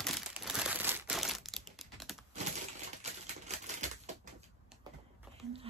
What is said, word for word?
And